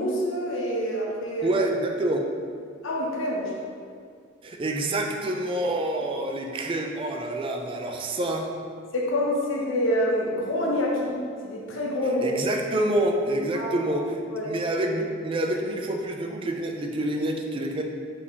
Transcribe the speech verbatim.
Ouais, exactement. Exactement, les crèmes. Oh là là, mais alors ça. Exactement, exactement. Mais avec, mais avec mille fois plus de goût que les, kna- que les, gnocchis- que les gnocchis.